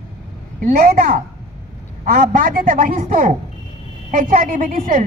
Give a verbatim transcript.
లేదా ఆ బాధ్యత వహిస్తూ హెచ్ఆర్డీ మినిస్టర్